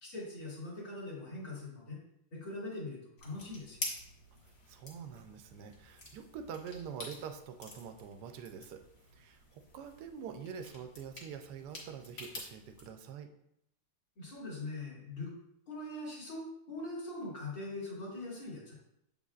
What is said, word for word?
季節や育て方でも変化するので、比べてみると楽しいですよ。そうなんですね。よく食べるのはレタスとかトマトもバジルです。他でも家で育てやすい野菜があったらぜひ教えてください。そうですね。ルッコラやシソ、ほうれん草も家庭で育てやすいやつ。